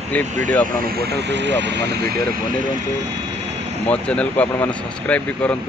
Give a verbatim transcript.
Clip video आपण पठाऊ आपण मैंने वीडियो बनी रुंतु मो चैनल को आपण मैंने सब्सक्राइब भी करूँ।